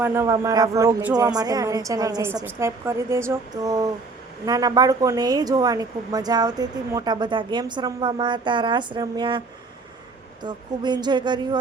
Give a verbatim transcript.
નવા મારા વ્લોગ જોવા માટે મારી ચેનલને સબસ્ક્રાઈબ કરી દેજો. તો નાના બાળકોને એ જોવાની ખૂબ મજા આવતી હતી. મોટા બધા ગેમ્સ રમવામાં હતા, રાસ રમ્યા, તો ખૂબ એન્જોય કર્યું.